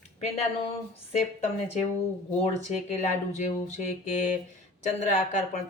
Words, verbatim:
પેંડાનું shape તમને જેવું ગોળ છે કે લાડુ જેવું છે કે ચંદ્ર આકાર પણ